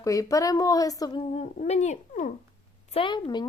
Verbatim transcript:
перемоги. Мені, ну, це мені